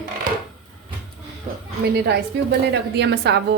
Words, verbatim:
तो मैंने राइस भी उबलने रख दिया। मसा वो